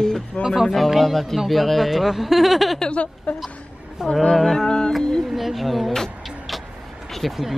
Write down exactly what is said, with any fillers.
Enfin, enfin, au revoir ma petite Bérée. Non, pas toi. Au revoir, Navion. Je t'ai foutu.